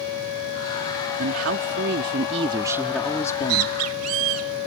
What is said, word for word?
And how free from either she had always been.